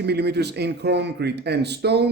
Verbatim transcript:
millimeters in concrete and stone.